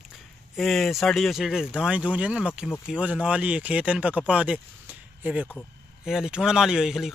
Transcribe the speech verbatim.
ये साड़ी जेह्ड़े दांज दूंज न मक्की मुक्की ओह्दे नाल ही खेत न पे कपा दे ये वेखो ये हाली चूना नाल ही होई खली